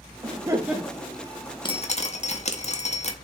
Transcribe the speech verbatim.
(no speech)